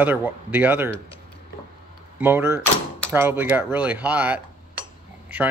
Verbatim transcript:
Other, the other motor probably got really hot